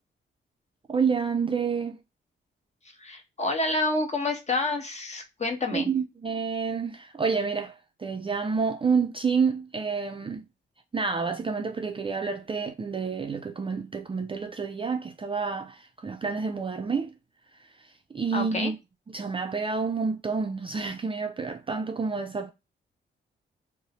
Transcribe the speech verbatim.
Hola, André. Hola Lau, ¿cómo estás? Cuéntame. Bien. Oye, mira, te llamo un chin. Em, nada, básicamente porque quería hablarte de lo que comen- te comenté el otro día, que estaba con los planes de mudarme Ah, ok. y ya me ha pegado un montón. O sea, que me iba a pegar tanto como esa.